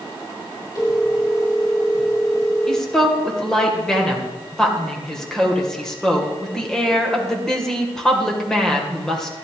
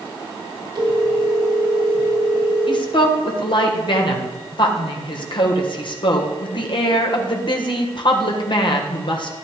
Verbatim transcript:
He spoke with light venom, buttoning his coat as he spoke, with the air of the busy public man who must